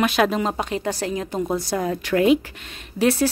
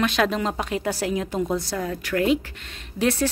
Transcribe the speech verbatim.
masyadong mapakita sa inyo tungkol sa trach. This is